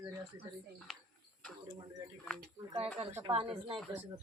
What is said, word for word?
जरी असली तरी शेतकरी मंडळी या ठिकाणी काय करतं, पाणीच नाही तर